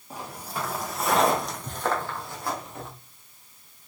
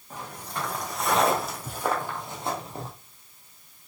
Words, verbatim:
(no speech)